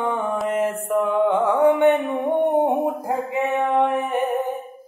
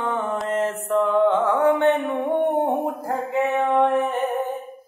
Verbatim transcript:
ऐसा मैनू ठगया